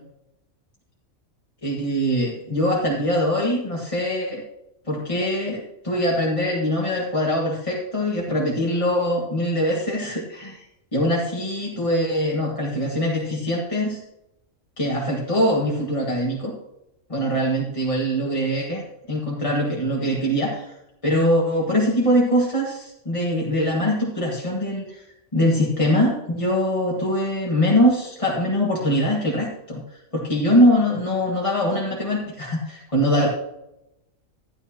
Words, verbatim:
Eh, yo hasta el día de hoy no sé por qué tuve que aprender el binomio del cuadrado perfecto y repetirlo mil de veces y aún así tuve no, calificaciones deficientes que afectó mi futuro académico. Bueno, realmente igual logré encontrar lo que, lo que quería, pero por ese tipo de cosas, de, de la mala estructuración del, del sistema, yo tuve menos, menos oportunidades que el resto, porque yo no, no, no daba una en matemática, o no daba